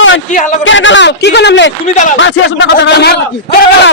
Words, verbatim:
কি হালা কি করলাম তুমি দাঁড়াও